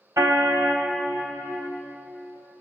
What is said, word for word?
(no speech)